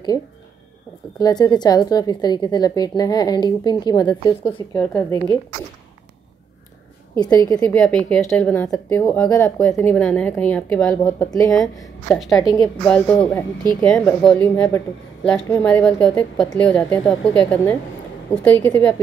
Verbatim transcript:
के क्लचर के चारों तरफ इस तरीके से लपेटना है एंड यू पिन की मदद से उसको सिक्योर कर देंगे। इस तरीके से भी आप एक हेयर स्टाइल बना सकते हो। अगर आपको ऐसे नहीं बनाना है, कहीं आपके बाल बहुत पतले हैं, स्टार्टिंग के बाल तो ठीक है, वॉल्यूम है, बट लास्ट में हमारे बाल क्या होते हैं पतले हो जाते हैं, तो आपको क्या करना है, उस तरीके से भी आप